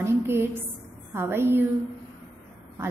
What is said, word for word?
Morning kids, how are you?